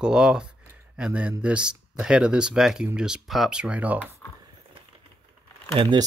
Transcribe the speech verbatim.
go off, and then this the head of this vacuum just pops right off. And this